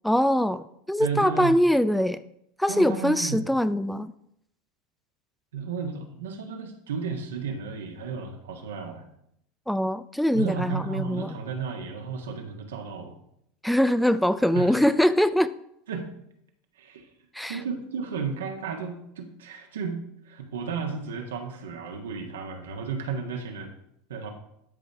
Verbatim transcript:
哦，那是大半嗯，夜的耶，它是有分时嗯，段的吗？我也不懂，那时候大概是九点十点而已，还有人跑出来玩，哦，九点十点还好，没有很晚。我就躺在那里，然后手电筒就照到我，宝可梦。就就就很尴尬，就就就我当然是直接装死，然后就不理他们，然后就看着那群人在旁